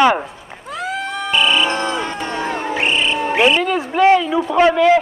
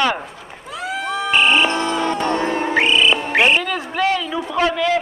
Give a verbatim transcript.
Le ministre Blais, il nous promet